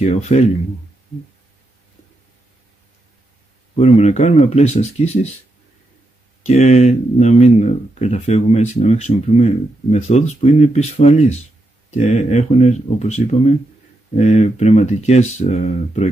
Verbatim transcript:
και ωφέλη μου. Μπορούμε να κάνουμε απλές ασκήσεις και να μην καταφεύγουμε έτσι, να μην χρησιμοποιούμε μεθόδους που είναι επισφαλείς και έχουν, όπως είπαμε, πνευματικές προεκτάσεις.